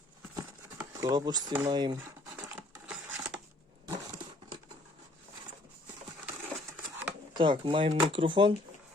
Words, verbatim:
В коробочці маємо так, маємо мікрофон